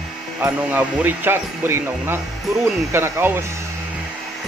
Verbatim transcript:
anu ngaburicak beurinongna turun kana kaos